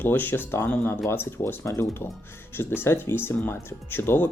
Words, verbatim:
Площа станом на двадцять восьме лютого – шістдесят вісім метрів. Чудово